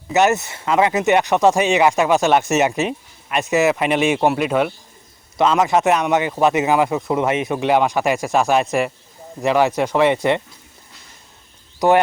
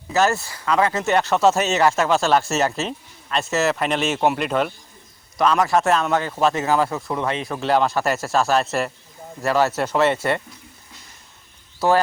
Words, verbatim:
Guys আমরা কিন্তু এক সপ্তাহ থেকে এই রাস্তার পাশে লাগছি আর কি, আজকে ফাইনালি কমপ্লিট হল। তো আমার সাথে আমাকে খোপাতি গ্রামের সব ছোটো ভাই সবগুলো আমার সাথে আছে, চাচা আছে, জেঠা আছে, সবাই আছে। তো